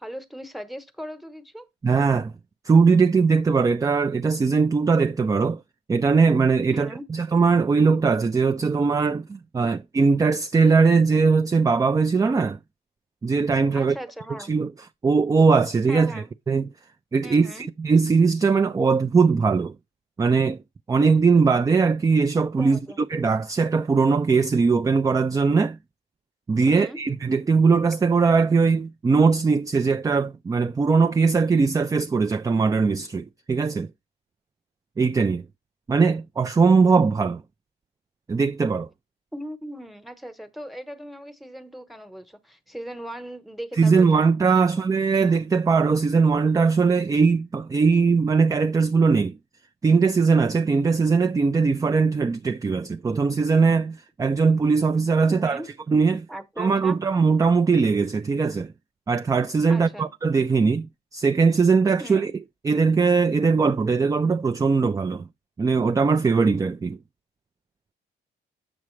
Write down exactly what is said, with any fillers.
ভালো, তুমি সাজেস্ট করো তো কিছু। হ্যাঁ, ট্রু ডিটেকটিভ দেখতে পারো, এটা এটা সিজন টুটা দেখতে পারো। এটা নে মানে এটাতে হুম। হচ্ছে তোমার ওই লোকটা আছে যে হচ্ছে তোমার ইন্টারস্টেলারে যে হচ্ছে বাবা হয়েছিল না, যে টাইম ট্রাভেল আচ্ছা আচ্ছা, হ্যাঁ। ছিল, ও ও আছে, ঠিক হ্যাঁ আছে। হ্যাঁ। মানে এট- হুম এই হুম। সি- এই সিরিজটা মানে অদ্ভুত ভালো। মানে অনেকদিন বাদে আর কি এসব হুম হুম। পুলিশগুলোকে ডাকছে একটা পুরোনো কেস রিওপেন করার জন্য। দিয়ে হুম। এই ডিটেকটিভ গুলোর কাছ থেকে ওরা আর কি ওই নোটস নিচ্ছে যে একটা মানে পুরোনো কেস আর কি রিসার্ফেস করেছে, একটা মার্ডার মিস্ট্রি, ঠিক আছে, এইটা নিয়ে। মানে অসম্ভব ভালো, দেখতে পারো। হুম হুম, আচ্ছা আচ্ছা, তো এটা তুমি আমাকে সিজন টু কেন বলছো? সিজন ওয়ান দেখে সিজন তারপর তো ওয়ানটা কন্টিনিউ আসলে করতে। দেখতে পারো, সিজন ওয়ানটা আসলে এই এই মানে ক্যারেক্টার্স গুলো নেই। তিনটে সিজন আছে, তিনটে সিজনে তিনটে ডিফারেন্ট ডিটেকটিভ আছে। প্রথম সিজনে একজন পুলিশ অফিসার আছে, তার হুম। জীবন নিয়ে আচ্ছা আমার আচ্ছা। ওটা মোটামুটি লেগেছে, ঠিক আছে। আর থার্ড সিজনটা আচ্ছা। কতটা দেখিনি। সেকেন্ড সিজনটা হুম। অ্যাকচুয়ালি এদেরকে এদের গল্পটা এদের গল্পটা প্রচন্ড ভালো। মানে ওটা আমার ফেভারিট আর কি।